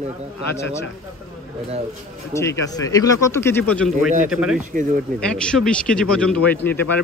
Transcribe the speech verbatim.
আচ্ছা আচ্ছা এটা ঠিক আছে। এগুলা কত কেজি পর্যন্ত ওয়েট নিতে পারে? একশো বিশ কেজি পর্যন্ত ওয়েট নিতে পারে।